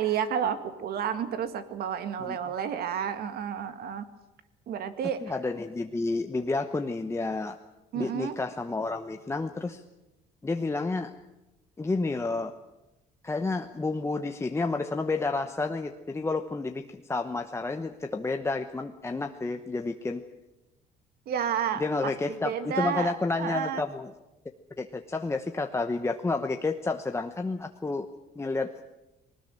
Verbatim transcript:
ya kalau aku pulang terus aku bawain oleh-oleh ya. Uh, uh, uh. Berarti ada nih jadi bibi aku nih dia mm-hmm. nikah sama orang Vietnam terus dia bilangnya gini loh, kayaknya bumbu di sini sama di sana beda rasanya gitu. Jadi walaupun dibikin sama caranya tetap beda gitu, cuman enak sih dia bikin. Ya. Dia nggak pakai kecap. Beda. Itu makanya aku nanya uh. kamu pakai kecap nggak sih, kata bibi aku nggak pakai kecap, sedangkan aku ngeliat